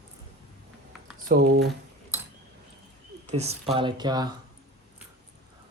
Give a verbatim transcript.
So this palakya